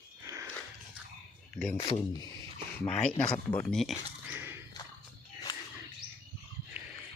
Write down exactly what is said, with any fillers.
เรื่องฟืนไม้นะครับบทนี้